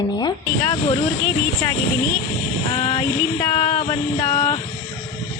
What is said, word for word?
ಈಗ ಗೊರೂರಿಗೆ ರೀಚ್ ಆಗಿದ್ದೀನಿ. ಇಲ್ಲಿಂದ ಒಂದು